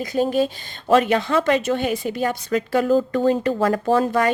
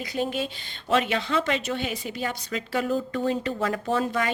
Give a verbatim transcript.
लिख लेंगे और यहाँ पर जो है इसे भी आप स्प्लिट कर लो, two into one upon Y